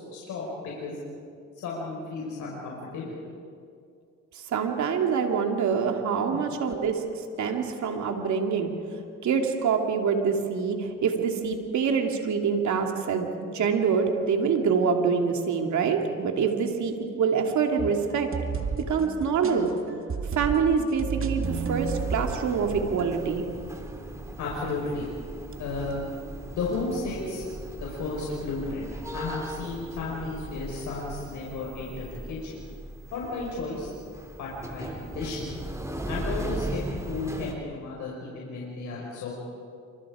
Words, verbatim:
stop because some feels uncomfortable. Sometimes I wonder how much of this stems from upbringing. Kids copy what they see. If they see parents treating tasks as gendered, they will grow up doing the same, right? But if they see equal effort and respect, it becomes normal. Family is basically the first classroom of equality. Absolutely. Uh, the home sets the first blueprint. I have seen families where sons never enter the kitchen, not by choice, but by tradition, and always help to help the mother even when they are exhausted.